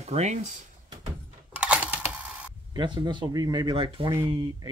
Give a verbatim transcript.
Rings. Guessing this will be maybe like twenty-eight.